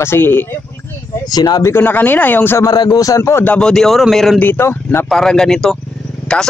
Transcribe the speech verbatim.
Kasi sinabi ko na kanina, yung sa Maragusan po, Davao de Oro, meron dito na parang ganito. Kaso